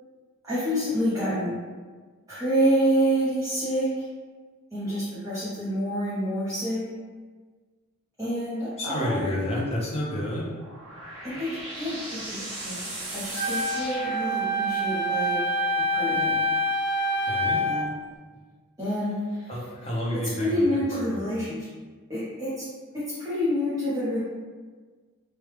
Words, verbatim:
I've recently gotten pretty sick and just progressively more and more sick. And Sorry to hear that, I that's no good. and like, yeah, thank you, thank you. I just don't feel really appreciated by my partner. Okay. Yeah. And How how long have you it's been pretty with your new to the partner? relationship. It, it's it's pretty new to the